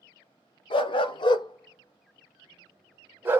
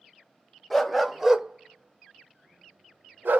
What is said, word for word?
(no speech)